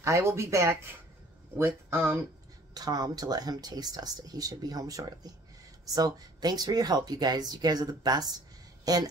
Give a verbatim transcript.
I will be back with um, Tom to let him taste test it. He should be home shortly. So thanks for your help, you guys. You guys are the best. And